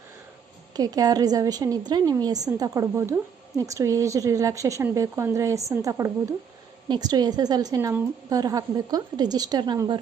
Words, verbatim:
K K R reservation ಇದ್ದರೆ ನೀವು S ಅಂತ ಕೊಡ್ಬೋದು. ನೆಕ್ಸ್ಟು ಏಜ್ ರಿಲ್ಯಾಕ್ಸೇಷನ್ ಬೇಕು ಅಂದರೆ ಎಸ್ ಅಂತ ಕೊಡ್ಬೋದು. Next S S L C number ಹಾಕಬೇಕು, ರಿಜಿಸ್ಟರ್ ನಂಬರ್